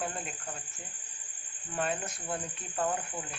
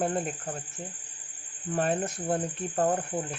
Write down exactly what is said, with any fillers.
मैंने लिखा बच्चे माइनस वन की पावर फोर